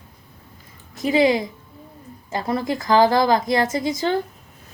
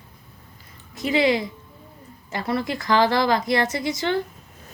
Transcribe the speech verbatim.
কি রে, এখনো কি খাওয়া দাওয়া বাকি আছে কিছু?